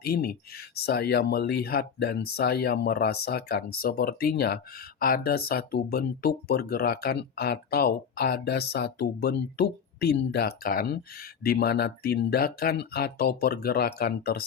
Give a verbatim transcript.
ini saya melihat dan saya merasakan sepertinya ada satu bentuk pergerakan atau ada satu bentuk tindakan di mana tindakan atau pergerakan tersebut